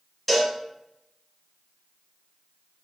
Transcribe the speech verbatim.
(no speech)